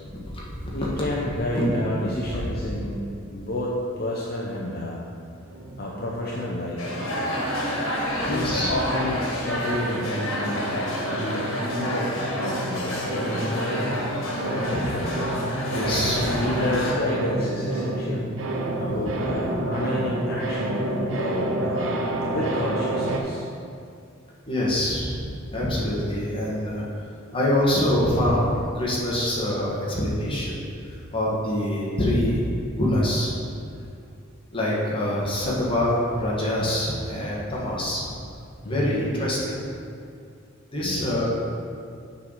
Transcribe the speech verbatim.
We can guide our decisions in both personal and uh, uh, professional life. This all study we can Yes, leaders' guidance is essential to uh, aligning action uh, with consciousness. Yes, absolutely. And uh, I also found Krishna's uh, explanation of the three gunas like uh, sattva, rajas, and tamas very interesting. This uh,